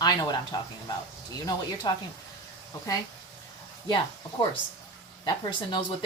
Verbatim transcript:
I know what I'm talking about. Do you know what you're talking about? Okay? Yeah, of course. That person knows what